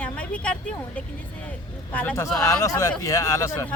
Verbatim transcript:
मैं भी करती हूँ, लेकिन जैसे आलस हो जाती है, आलस